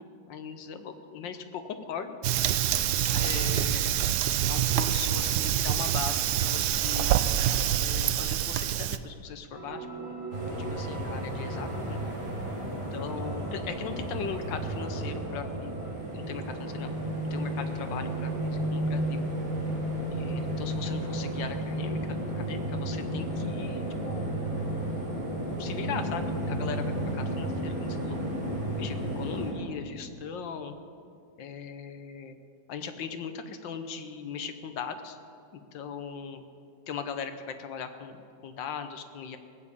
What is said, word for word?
Mas eu mas tipo, eu concordo. Eh, é um curso, assim, que dá uma base pra você fazer o que você quiser depois que você se formar, tipo tipo assim, na área de exatas, né. Então, é que não tem também um mercado financeiro pra não tem mercado financeiro não, não tem um mercado de trabalho pra isso no Brasil. E, então se você não for seguir a área acadêmica acadêmica, você tem que, tipo, se virar, sabe. A galera vai pro mercado financeiro, como você falou, mexer com economia, gestão, eh, a gente aprende muito a questão de mexer com dados, então tem uma galera que vai trabalhar com com dados, com I A